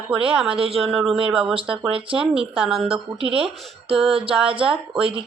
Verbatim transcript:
করে আমাদের জন্য রুমের ব্যবস্থা করেছেন নিত্যানন্দ কুটিরে। তো যাওয়া যাক ওই দিকে।